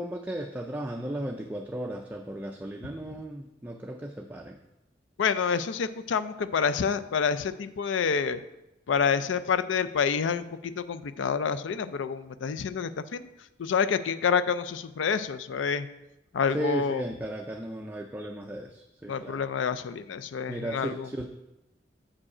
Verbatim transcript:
bomba que está trabajando las veinticuatro horas, o sea, por gasolina no, no creo que se paren. Bueno, eso sí escuchamos que para, esa, para ese tipo de, para esa parte del país es un poquito complicado la gasolina, pero como me estás diciendo que está fino, tú sabes que aquí en Caracas no se sufre eso, eso es algo... Sí, sí, en Caracas no, no hay problemas de eso. Sí, no hay claro. problema de gasolina, eso es Mira, algo... Si, si,